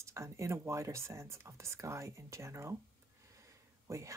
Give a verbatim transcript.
and in a wider sense of the sky in general. We